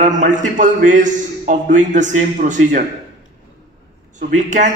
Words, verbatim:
There are multiple ways of doing the same procedure. So we can